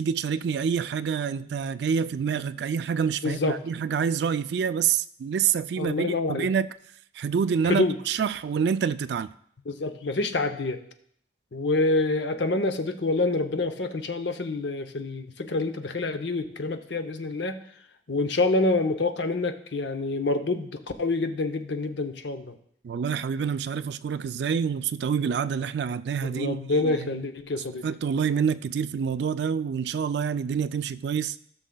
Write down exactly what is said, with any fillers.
تيجي تشاركني اي حاجه انت جايه في دماغك، اي حاجه مش فاهمها، اي بالظبط. حاجه عايز رايي فيها، بس لسه في ما الله بيني وما ينور عليك. بينك حدود ان انا اللي حدود. بشرح وان انت اللي بتتعلم. بالظبط، مفيش تعديات. واتمنى يا صديقي والله ان ربنا يوفقك ان شاء الله في ال- في الفكره اللي انت داخلها دي، ويكرمك فيها باذن الله. وان شاء الله انا متوقع منك يعني مردود قوي جدا جدا جدا ان شاء الله. والله يا حبيبي انا مش عارف اشكرك ازاي، ومبسوط قوي بالقعده اللي احنا قعدناها دي. ربنا يخليك يا صديقي. استفدت والله منك كتير في الموضوع ده، وان شاء الله يعني الدنيا تمشي كويس.